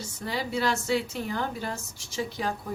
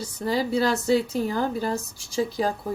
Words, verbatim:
İçerisine biraz zeytinyağı, biraz çiçek yağı koyuyorum.